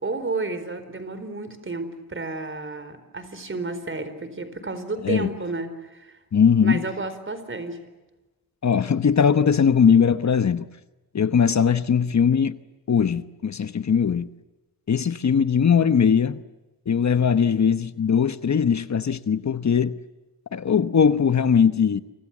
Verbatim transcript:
Horrores, eu demoro muito tempo pra assistir uma série, porque por causa do É. tempo, né? Mas Uhum. eu gosto bastante. Ó, o que estava acontecendo comigo era, por exemplo, eu começava a assistir um filme hoje. Comecei a assistir um filme hoje. Esse filme de uma hora e meia, eu levaria, às vezes, dois, três dias para assistir, porque ou, ou por realmente